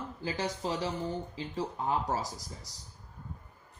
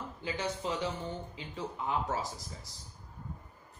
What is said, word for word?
let us further move into our process, guys.